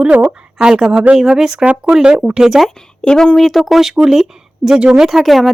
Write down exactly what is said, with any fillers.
গুলো হালকাভাবে এইভাবে স্ক্রাব করলে উঠে যায় এবং মৃত কোষগুলি যে জমে থাকে আমাদের